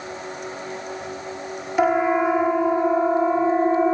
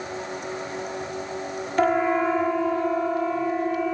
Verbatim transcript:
(no speech)